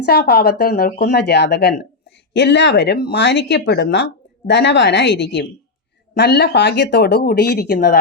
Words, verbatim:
ഭാവത്തിൽ നിൽക്കുന്ന ജാതകൻ എല്ലാവരും മാനിക്കപ്പെടുന്ന ധനവാനായിരിക്കും. നല്ല ഭാഗ്യത്തോടു കൂടിയിരിക്കുന്നതാണ്.